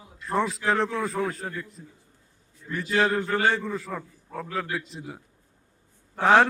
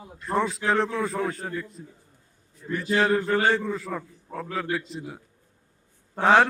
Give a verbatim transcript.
সংস্কারে কোনো সমস্যা দেখছি না, বিচারের বেলায় কোনো প্রবলেম দেখছি না। তার